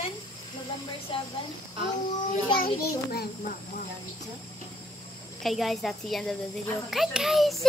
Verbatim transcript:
November seventh. Oh, um, okay guys, that's the end of the video. Okay guys.